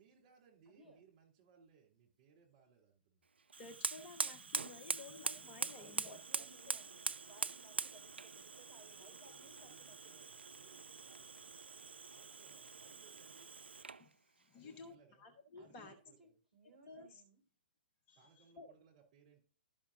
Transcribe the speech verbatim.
మీరు కాదండి. అదే. మీరు మంచి వాళ్ళే. మీ పేరే బాలేదంటున్నా. That's what I'm asking. Why you don't like my life? What do you mean by this? Why you like it very special? Because I like that means something else to me. You don't పుడకలేదా? have any పానకంలో backstage పుడకలేదా? with this? పానకంలో పుడకలేదా పేరేంటి?